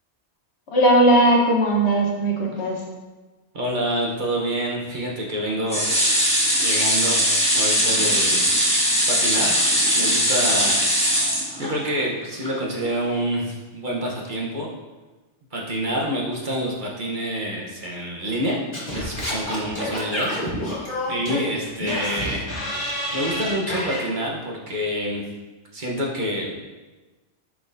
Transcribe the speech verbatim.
Hola, hola, ¿cómo andas? ¿Qué me cuentas? Hola, ¿todo bien? Fíjate que vengo llegando ahorita de patinar. Me gusta, yo creo que sí lo considero un buen pasatiempo. Patinar, me gustan los patines en línea, esos que son como una sola llave. Y este, me gusta mucho patinar porque siento que